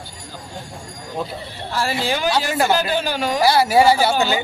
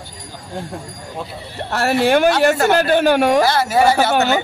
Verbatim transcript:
నేనేమో చేస్తున్నట్టు నువ్వు